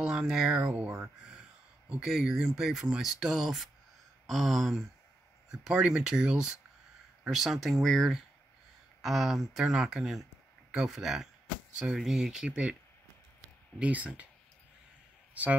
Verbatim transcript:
on there, or okay, you're gonna pay for my stuff, um, like party materials or something weird, um, they're not gonna go for that. So you need to keep it decent. So